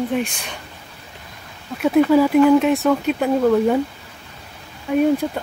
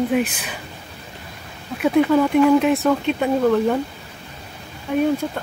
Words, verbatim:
Guys, akitin pa natin yan guys. Oh, kita niyo ba ba yan? Ayun sa